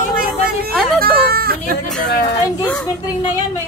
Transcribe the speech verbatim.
Ano to? Engagement ring na yan.